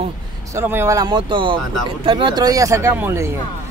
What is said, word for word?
Solo me lleva la moto. Tal vez otro día sacamos, le digo.